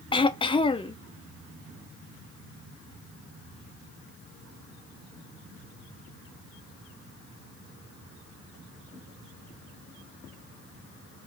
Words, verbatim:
(no speech)